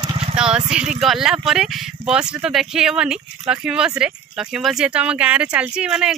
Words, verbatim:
तो से गला बस रे तो देखी हेबनी लक्ष्मी बस रे लक्ष्मी बस जेहेतु आम गाँव में चलती माने